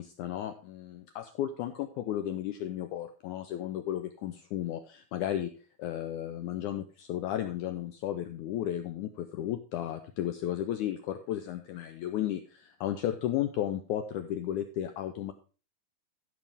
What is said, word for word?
vista, no, mhmm, ascolto anche un po' quello che mi dice il mio corpo, no, secondo quello che consumo, magari, ehm, mangiando più salutare, mangiando, non so, verdure, comunque frutta, tutte queste cose così, il corpo si sente meglio. Quindi a un certo punto ho un po', tra virgolette, automa